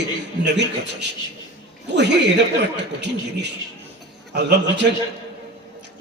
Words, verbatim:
নবীর কাছে এসেছে। ওহী এরকম একটা কঠিন জিনিস। আল্লাহ বলছেন